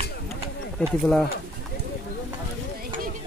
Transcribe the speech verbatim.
यति बेला